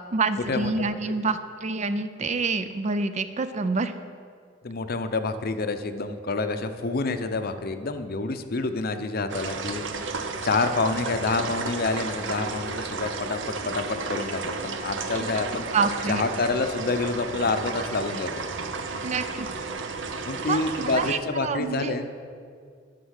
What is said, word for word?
बाजरी मोठ्या-मोठ्या आणि भाकरी आणि ते भरीत एकच नंबर. ते मोठ्या-मोठ्या भाकरी करायची एकदम कडक अशा फुगून यायच्या त्या भाकरी. एकदम एवढी स्पीड होती ना आजीच्या हाताला, की चार पाहुणे काय दहा पाहुणे बी आले ना, तर दहा पाहुण्यांचं सगळं पटापट, पटापट करून टाकायचं. आणि आजकाल काय आपण बापरे! चहा करायला सुद्धा गेलो, तर आपल्याला अर्धा तास लागून जातो. नक्कीच. मग ती मग ती बाजरीच्या भाकरी म्हणजे झाल्या